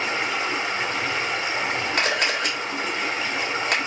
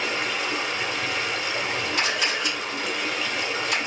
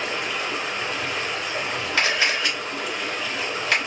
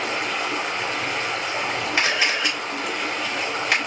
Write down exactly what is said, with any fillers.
(no speech)